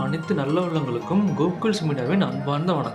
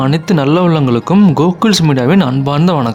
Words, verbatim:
அனைத்து நல்ல உள்ளங்களுக்கும் கோகுல்ஸ் மீடியாவின் அன்பார்ந்த வணக்கம்.